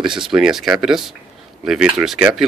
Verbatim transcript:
This is splenius capitis, levator scapula.